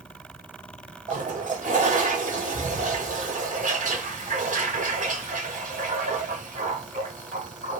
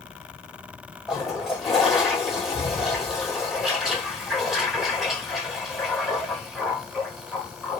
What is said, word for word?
(no speech)